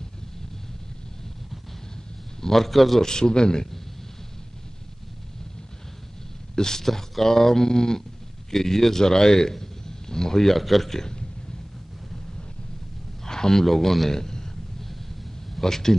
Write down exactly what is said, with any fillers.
मरकज और सूबे में इस्तेहकाम के ये ज़राए मुहैया करके हम लोगों ने गलती